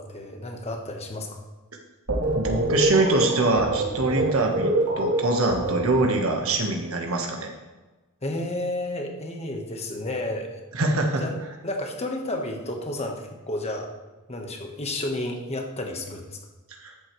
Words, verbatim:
って何かあったりしますか？僕趣味としては一人旅と登山と料理が趣味になりますかね。えー、いいですね。じゃあ、なんか一人旅と登山って結構じゃあ、なんでしょう、一緒にやったりするんですか？